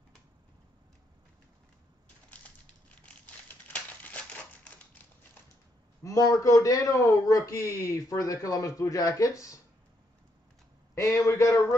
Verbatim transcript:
Marco Dano, rookie for the Columbus Blue Jackets. And we've got a